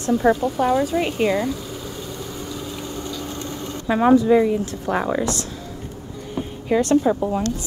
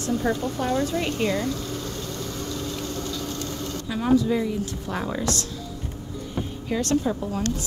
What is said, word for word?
Some purple flowers right here. My mom's very into flowers. Here are some purple ones.